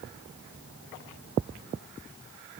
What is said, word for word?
(no speech)